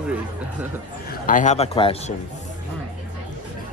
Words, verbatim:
I have a question.